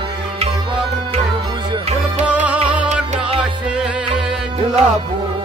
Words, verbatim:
Dilabu